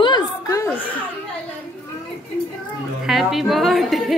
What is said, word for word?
Happy birthday.